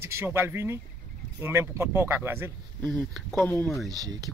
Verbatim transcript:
diction pral vini ou même pour compte pas au crasel. Comment manger?